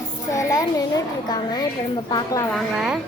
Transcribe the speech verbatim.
சிலர் நின்றுட்டு இருக்காங்க. இப்போ நம்ம பார்க்கலாம் வாங்க.